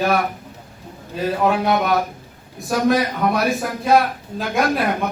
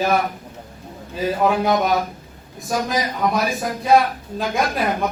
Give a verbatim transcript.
या औरंगाबाद, इस सब में हमारी संख्या नगण्य है।